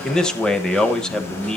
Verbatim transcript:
In this way, they always have the need